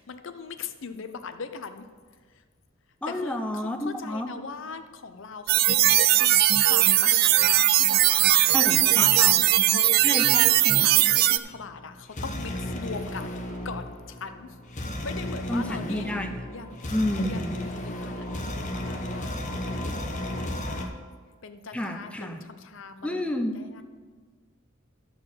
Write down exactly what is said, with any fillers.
มันก็มิกซ์อยู่ในบาทด้วยกันแต่เขาเข้าใจนะว่าของเราเขาเป็นฝั่งมหายานที่แบบว่าอาจจะเป็นบ้านเราเขาใช่ใช่ใช่ค่ะเขาบิณฑบาตอ่ะเขาต้องมิกซ์รวมกันก่อนฉันไม่ได้เหมือนว่าฉันนี่ได้อืมเป็นจานชามชามได้